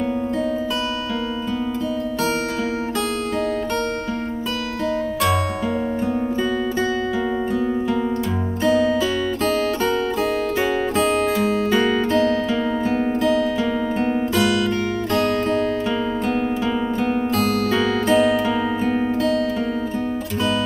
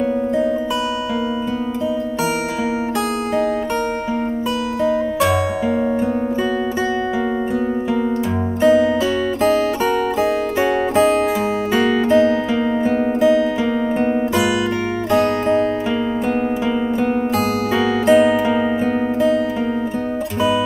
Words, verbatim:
(no speech)